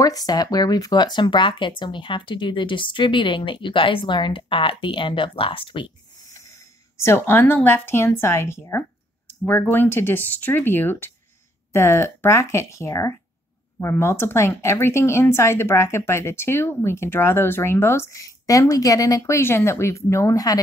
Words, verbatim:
fourth set where we've got some brackets and we have to do the distributing that you guys learned at the end of last week. So on the left-hand side here, we're going to distribute the bracket here. We're multiplying everything inside the bracket by the two. We can draw those rainbows. Then we get an equation that we've known how to